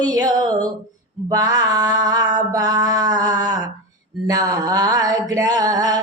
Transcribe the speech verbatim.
बाबा नागरा